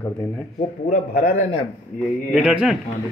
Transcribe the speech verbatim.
कर देना है, वो पूरा भरा रहना है ये डिटर्जेंट।